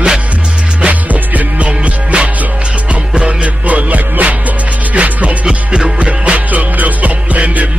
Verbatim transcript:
black. Stop smoking on this blunter. I'm burning bud like lumber. Scarecrow the spirit hunter lives on planet